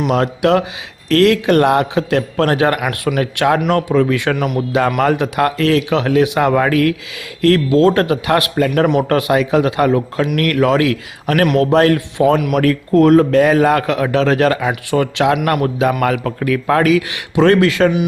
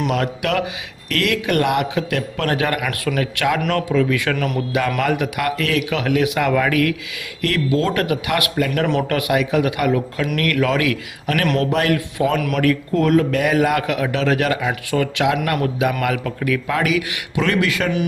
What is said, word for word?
મત એક લાખ ત્રેપન હજાર આઠસો ને ચારનો પ્રોહિબિશનનો મુદ્દામાલ તથા એક હલેસાવાળી એ બોટ તથા સ્પ્લેન્ડર મોટરસાઇકલ તથા લોખંડની લોરી અને મોબાઈલ ફોન મળી કુલ બે લાખ અઢાર હજાર આઠસો ચારના મુદ્દામાલ પકડી પાડી પ્રોહિબિશન